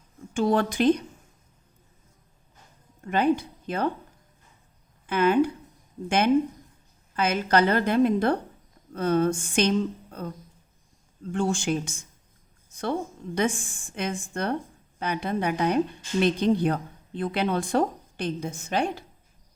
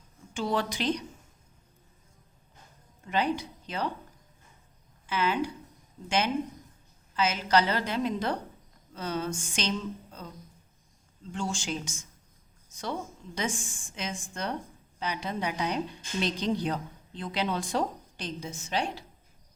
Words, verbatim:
two or three, right here, and then I'll color them in the uh, same uh, blue shades. So this is the pattern that I am making here. You can also take this, right?